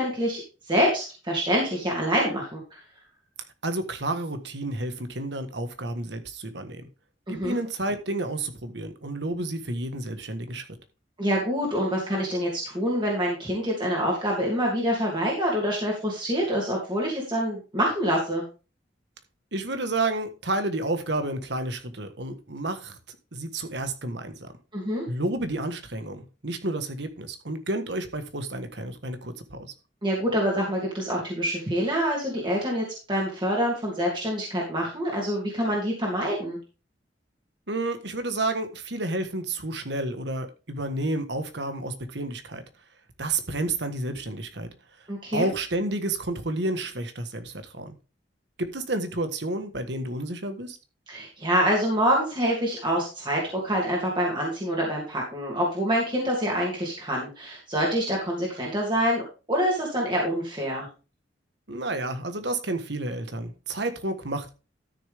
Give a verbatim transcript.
eigentlich selbstverständlicher alleine machen? Also klare Routinen helfen Kindern, Aufgaben selbst zu übernehmen. Gib ihnen Mhm. Zeit, Dinge auszuprobieren und lobe sie für jeden selbstständigen Schritt. Ja gut, und was kann ich denn jetzt tun, wenn mein Kind jetzt eine Aufgabe immer wieder verweigert oder schnell frustriert ist, obwohl ich es dann machen lasse? Ich würde sagen, teile die Aufgabe in kleine Schritte und macht sie zuerst gemeinsam. Mhm. Lobe die Anstrengung, nicht nur das Ergebnis und gönnt euch bei Frust eine, kleine, eine kurze Pause. Ja gut, aber sag mal, gibt es auch typische Fehler, also die Eltern jetzt beim Fördern von Selbstständigkeit machen? Also wie kann man die vermeiden? Hm, Ich würde sagen, viele helfen zu schnell oder übernehmen Aufgaben aus Bequemlichkeit. Das bremst dann die Selbstständigkeit. Okay. Auch ständiges Kontrollieren schwächt das Selbstvertrauen. Gibt es denn Situationen, bei denen du unsicher bist? Ja, also morgens helfe ich aus Zeitdruck halt einfach beim Anziehen oder beim Packen, obwohl mein Kind das ja eigentlich kann. Sollte ich da konsequenter sein oder ist das dann eher unfair? Naja, also das kennen viele Eltern. Zeitdruck macht